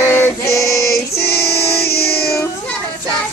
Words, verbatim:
birthday to you.